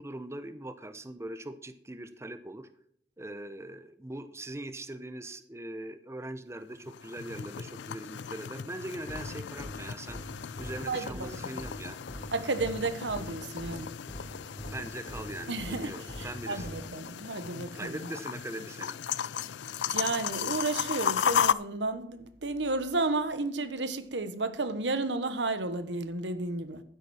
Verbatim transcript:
durumda bir bakarsın böyle çok ciddi bir talep olur. Eee, bu sizin yetiştirdiğiniz, eee, öğrenciler de çok güzel yerlerde, çok güzel ülkelerde. Bence gene de enseyi karartma ya. Sen üzerine Hadi düşen vazifeni yap bakalım. ya. Akademide kal diyorsun yani. Bence kal yani. Bilmiyorum. Sen Hadi bilirsin. bakalım. Hadi bakalım. Kaybetmesin akademisyen. Yani uğraşıyoruz en azından. D- Deniyoruz ama ince bir eşikteyiz. Bakalım yarın ola hayrola diyelim dediğin gibi.